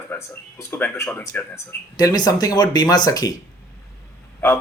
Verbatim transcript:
Sir, उसको bank assurance कहते हैं sir. Tell me something about बीमा सखी।